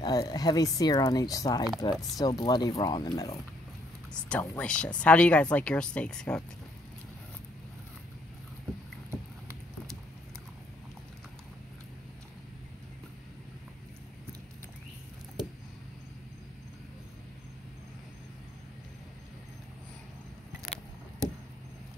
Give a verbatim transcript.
a heavy sear on each side, but still bloody raw in the middle. It's delicious. How do you guys like your steaks cooked?